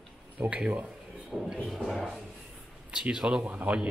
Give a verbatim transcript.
OK 喎，廁所都還可以。